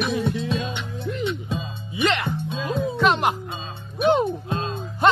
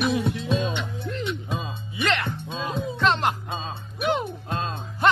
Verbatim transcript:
Yeah, come on.